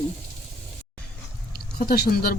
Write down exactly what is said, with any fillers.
কত সুন্দর